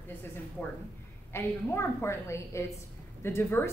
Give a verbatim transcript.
This is important. And even more importantly, it's the diversity